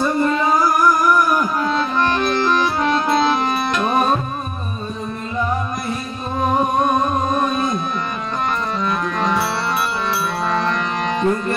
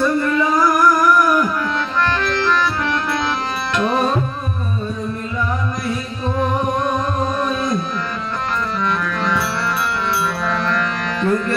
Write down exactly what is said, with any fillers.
क्योंकि